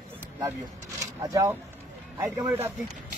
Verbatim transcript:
Love you. आ जाओ, height क्या बेटा आपकी?